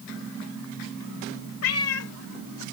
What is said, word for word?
(no speech)